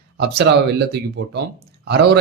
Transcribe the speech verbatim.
அப்சராவை வெளில தூக்கி போட்டோம். அரோரா